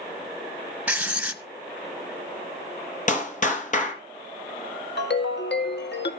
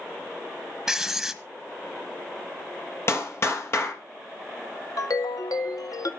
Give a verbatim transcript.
(no speech)